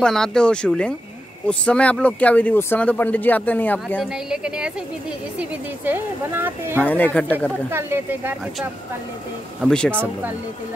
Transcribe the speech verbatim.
बनाते हो शिवलिंग, उस समय आप लोग क्या विधि, उस समय तो पंडित जी आते नहीं आपके यहाँ? नहीं, लेकिन ऐसे विधि इसी विधि से बनाते हैं। हाँ, इकट्ठा करके कर लेते, घर के सब कर लेते, अभिषेक सब लोग कर लेते।